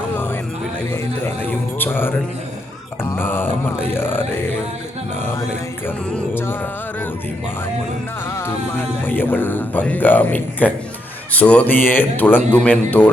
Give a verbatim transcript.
விளைந்து அணையும் சாரல் அண்ணாமலையாரே நாமலை கரோதி மாமலர் உமையவள் பங்காமிக்க சோதியே துளங்குமென் தோல்